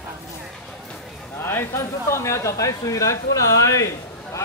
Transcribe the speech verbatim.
来，三十八秒，找白水来出来。